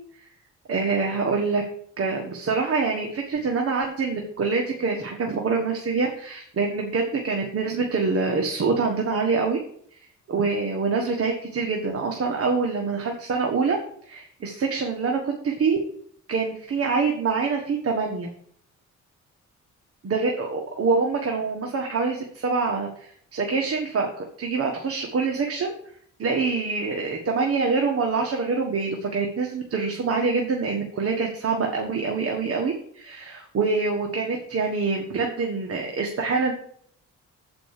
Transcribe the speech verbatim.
آآ هاقول لك بصراحة يعني فكرة إن أنا أعدّي من الكلية دي كانت حاجة فخورة بنفسي بيها، لإن بجد كانت نسبة ال السقوط عندنا عالية أوي، و وناس بتعيد كتير جدًا. أنا أصلًا أول لمّا دخلت سنة أولى الsection اللي أنا كنت فيه كان في عايد معانا فيه تمانية. ده غير وهُم كانوا مثلًا حوالي ست، سبع سكاشن، فك تيجي بقى تخش كل section تلاقي تمانية غيرهم والّا عشرة غيرهم بيعيدوا، فكانت نسبة الرسوب عالية جدًا لإن الكلية كانت صعبة أوي، أوي، أوي، أوي، و وكانت يعني بجد إن استحالة